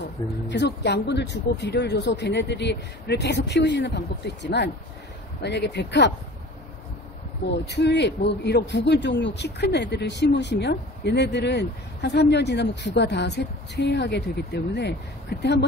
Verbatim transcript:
음. 계속 양분을 주고 비료를 줘서 걔네들이 계속 키우시는 방법도 있지만, 만약에 백합, 뭐 튤립, 뭐 이런 굵은 종류 키 큰 애들을 심으시면 얘네들은 한 삼 년 지나면 구가 다 쇠하게 되기 때문에 그때 한번